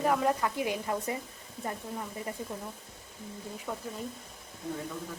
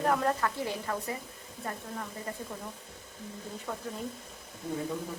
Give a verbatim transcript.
আমরা থাকি রেন্ট হাউসে, যার জন্য আমাদের কাছে কোনো জিনিসপত্র নেই।